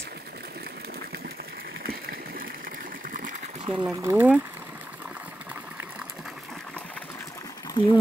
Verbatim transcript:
Aqui a lagoa. E um